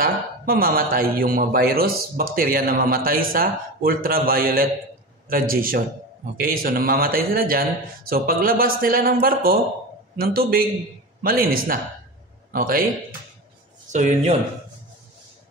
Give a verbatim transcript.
mamamatay yung mga virus, bakterya na mamamatay sa ultraviolet radiation. Okay, so namamatay sila dyan. So paglabas nila ng barko, ng tubig, malinis na. Okay? So yun yun.